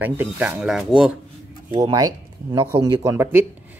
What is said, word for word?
tránh tình trạng là quơ quơ máy nó không như con bắt vít.